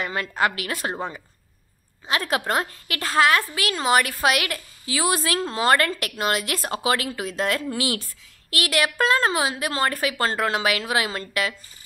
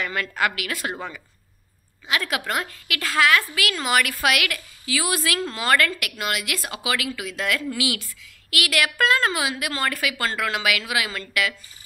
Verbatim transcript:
அப்படின்னு சொல்லுவாங்க. அதுக்கப்புறம் it has been modified using modern technologies according to their needs. இது எப்பெல்லாம் நம்ம வந்து மாடிஃபை பண்ணுறோம் நம்ம என்விரான்மெண்ட்டை,